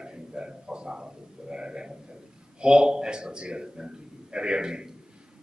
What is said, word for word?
tekintet használatot, ha ezt a célt nem tudjuk elérni.